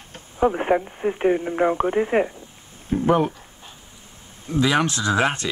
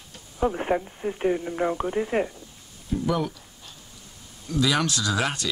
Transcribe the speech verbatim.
Well, the census is doing them no good, is it? Well, the answer to that